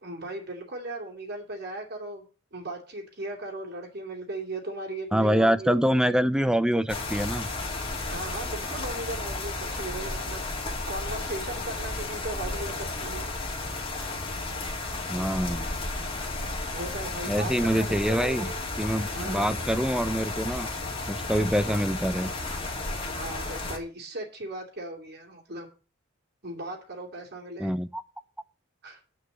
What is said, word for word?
भाई बिल्कुल यार, ओमेगल पे जाया करो, बातचीत किया करो, लड़की मिल गई, ये तुम्हारी एक हाँ भाई, नई आजकल तो ओमेगल भी हॉबी हो सकती है ना। हाँ हाँ बिल्कुल, ओमेगल हॉबी हो सकती है भाई, मतलब कॉन्वर्सेशन करना किसी से हॉबी हो सकती है। हाँ, होता है भाई, ऐसे ही बात मुझे करना चाहिए चाहिए भाई, लोगों से। कि मैं हाँ बात करूं और मेरे को ना उसका भी पैसा मिलता रहे। हाँ भाई भाई, इससे अच्छी बात क्या होगी यार, मतलब बात करो पैसा मिले। हाँ